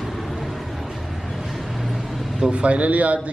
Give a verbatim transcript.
तो फाइनली आज